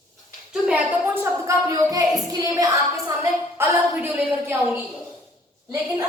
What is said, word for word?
जो महत्वपूर्ण शब्द का प्रयोग है इसके लिए मैं आपके सामने अलग वीडियो लेकर के आऊंगी, लेकिन